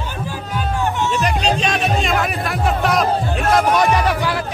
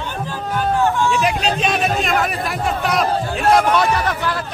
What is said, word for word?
ये देख लीजिए आदरणीय हमारे सांसद साहब, इनका बहुत ज्यादा स्वागत